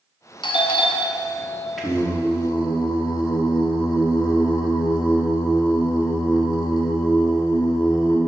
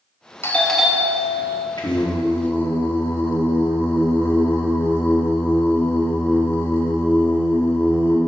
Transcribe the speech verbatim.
(no speech)